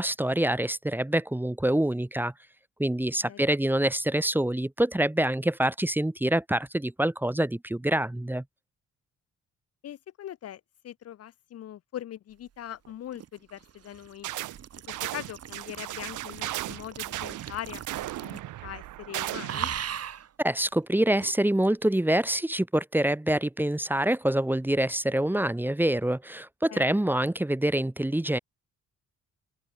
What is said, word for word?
la storia resterebbe comunque unica. Quindi Mh-mh. sapere di non essere soli potrebbe anche farci sentire parte di qualcosa di più grande. E secondo te, se trovassimo forme di vita molto diverse da noi, in questo caso cambierebbe anche il nostro modo di pensare a cosa significa essere umani? Beh, scoprire esseri molto diversi ci porterebbe a ripensare cosa vuol dire essere umani, è vero. Potremmo Certo. anche vedere intelligenza